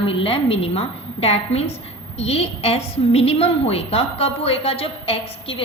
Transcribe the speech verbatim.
मिलना है minima. That means ये एस मिनिमम होएगा कब होएगा, जब एक्स की